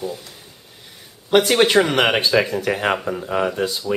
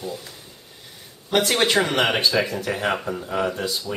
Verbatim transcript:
Cool. Let's see what you're not expecting to happen uh, this week.